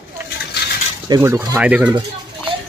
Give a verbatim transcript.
एक मिनट रुको, आए देखने दो।